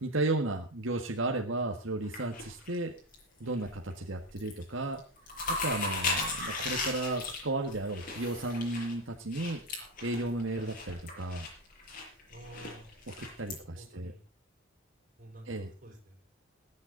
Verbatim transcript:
似たような業種があればそれをリサーチしてどんな形でやってるとか、あとはあのこれから関わるであろう企業さんたちに営業のメールだったりとか送ったりとかして、ええ